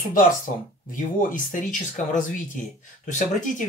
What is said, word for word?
государством в его историческом развитии. То есть обратите